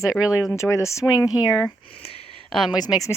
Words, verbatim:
I really enjoy the swing here. Um, always makes me